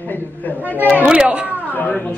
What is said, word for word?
无聊。